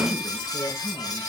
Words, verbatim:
for a time.